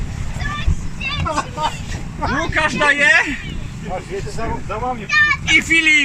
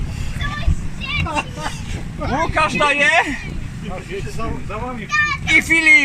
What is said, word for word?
Łukasz daje i Filip.